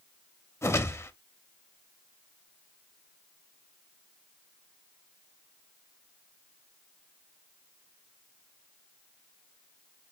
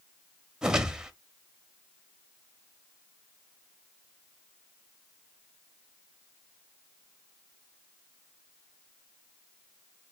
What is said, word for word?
(no speech)